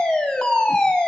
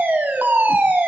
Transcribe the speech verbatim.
(no speech)